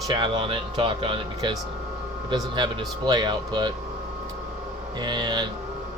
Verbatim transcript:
chat on it and talk on it because it doesn't have a display output. And